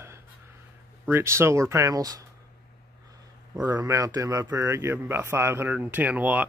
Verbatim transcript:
rich solar panels. We're going to mount them up here. I give them about five hundred ten watt.